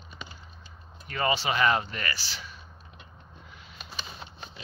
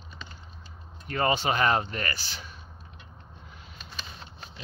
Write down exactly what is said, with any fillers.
you also have this.